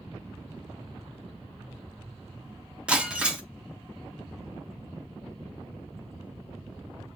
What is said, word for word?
(no speech)